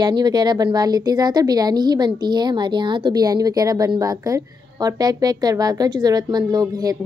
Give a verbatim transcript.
बिरयानी वगैरह बनवा लेते हैं। ज़्यादातर बिरयानी ही बनती है हमारे यहाँ, तो बिरयानी वगैरह बनवा कर और पैक पैक करवा कर जो ज़रूरतमंद लोग हैं